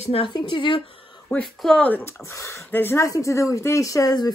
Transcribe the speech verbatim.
It's nothing to do with clothing. There's nothing to do with dishes, with